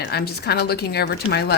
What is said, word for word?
I'm just kind of looking over to my left.